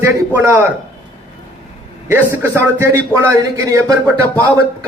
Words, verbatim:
தேடி போனார். இயேசு கிறிஸ்து அவனை தேடி போனார். இன்னைக்கு நீ எப்பேற்பட்ட பாவ